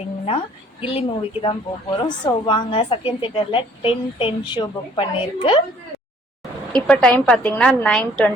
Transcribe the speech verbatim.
பார்த்தீங்கன்னா கில்லி மூவிக்கு தான் போக போகிறோம். ஸோ வாங்க, சத்யம் தியேட்டரில் டென் டென் ஷோ புக் பண்ணியிருக்கு. இப்போ டைம் பார்த்தீங்கன்னா நைன் டுவெண்ட்டி